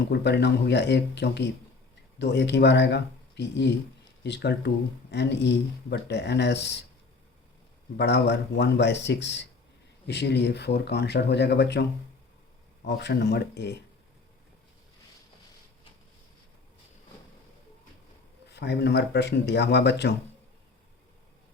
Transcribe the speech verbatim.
अनुकूल परिणाम हो गया एक, क्योंकि दो एक ही बार आएगा। P E is equal to N E but N S बराबर वन बाई सिक्स, इसीलिए फोर का आंसर हो जाएगा बच्चों option number A. Five number प्रश्न दिया हुआ बच्चों,